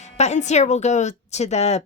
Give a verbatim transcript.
Buttons here will go to the